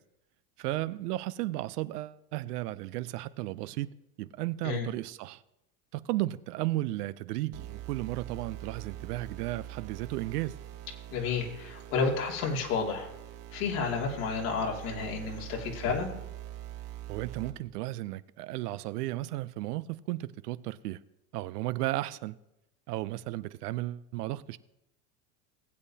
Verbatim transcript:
فلو حسيت بأعصاب أهدى بعد الجلسة حتى لو بسيط يبقى أنت على إمم. الطريق الصح. تقدم في التأمل تدريجي وكل مرة طبعا تلاحظ انتباهك ده في حد ذاته إنجاز. جميل. ولو التحسن مش واضح، فيها علامات معينة أعرف منها إني مستفيد فعلًا؟ هو أنت ممكن تلاحظ إنك أقل عصبية مثلا في مواقف كنت بتتوتر فيها، أو نومك بقى أحسن، أو مثلا بتتعامل مع ضغط